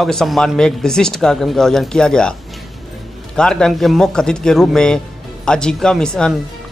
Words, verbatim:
के सम्मान में एक विशिष्ट कार्यक्रम का आयोजन किया गया। कार्यक्रम के मुख्य अतिथि के रूप में आजीविका मिशन